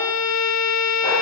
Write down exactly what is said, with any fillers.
(no speech)